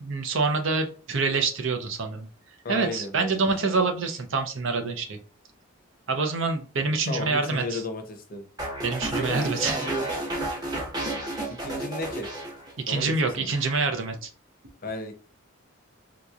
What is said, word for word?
Hı, sonra da püreleştiriyordun sanırım. Evet, Aynen. bence domates alabilirsin. Tam senin aradığın şey. Abi o zaman benim üçüncüme Tamam, yardım ikinci de et. domates dedim. Benim üçüncüme yardım et. Abi ikincin ne ki? İkincim Domates yok, mi? ikincime yardım et. Yani